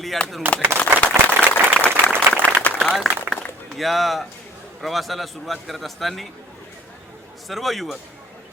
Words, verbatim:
अडचण होऊ शकेल। आज या प्रवासाला सुरुवात करत असताना सर्व युवक